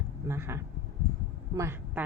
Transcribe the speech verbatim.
นะคะมา